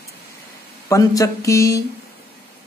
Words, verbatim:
पंचक्की